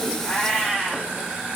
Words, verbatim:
(no speech)